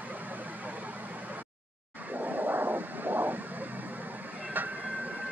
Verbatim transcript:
(no speech)